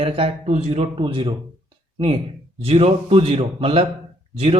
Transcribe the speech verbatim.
काय to zero to zero नहीं zero to zero मतलब जीरो